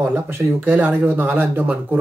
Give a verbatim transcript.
അല്ല, പക്ഷെ യു കെയിലാണെങ്കിൽ ഒരു നാലോ അഞ്ചോ മണിക്കൂർ